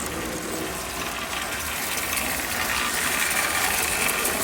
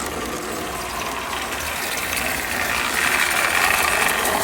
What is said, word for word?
(no speech)